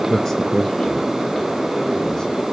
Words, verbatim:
That's the question.